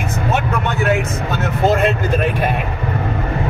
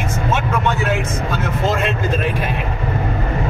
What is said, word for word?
What Brahmaji writes on your forehead with the right hand?